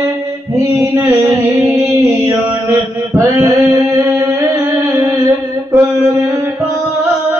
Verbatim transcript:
ही नहीं अनपढ़